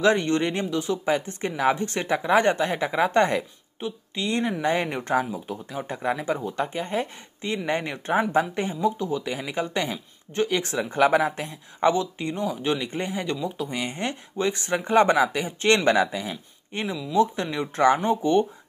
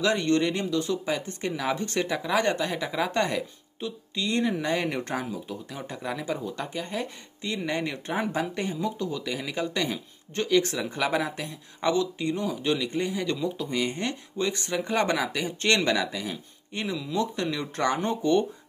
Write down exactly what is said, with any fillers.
अगर यूरेनियम दो सौ पैंतीस के नाभिक से टकरा जाता है टकराता है तो तीन नए न्यूट्रॉन मुक्त होते हैं और टकराने पर होता क्या है, तीन नए न्यूट्रॉन बनते हैं, मुक्त होते हैं, निकलते हैं, जो एक श्रृंखला बनाते हैं। अब वो तीनों जो निकले हैं, जो मुक्त हुए हैं, वो एक श्रृंखला बनाते हैं, चेन बनाते हैं। इन मुक्त न्यूट्रॉनों को